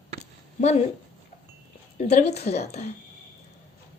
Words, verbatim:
मन द्रवित हो जाता है।